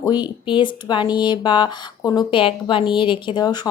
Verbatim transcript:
ওই পেস্ট বানিয়ে বা কোনো প্যাক বানিয়ে রেখে দেওয়া